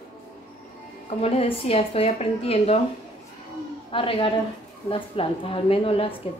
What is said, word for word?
Como les decía, estoy aprendiendo a regar las plantas, al menos las que